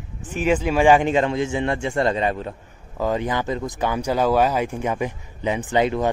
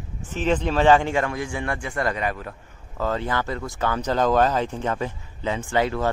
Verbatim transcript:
Seriously मजाक नहीं कर रहा, मुझे जन्नत जैसा लग रहा है पूरा। और यहाँ पर कुछ काम चला हुआ है, आई थिंक यहाँ पे लैंडस्लाइड हुआ